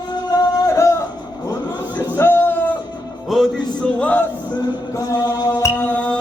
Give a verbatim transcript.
어느 세상 어디서 왔을까.